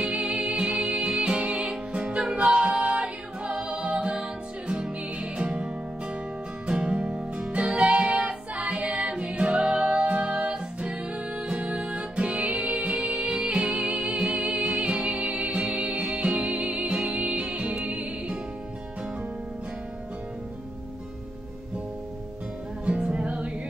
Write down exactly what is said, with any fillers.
the more you hold on to me, the less I am yours to keep. I tell you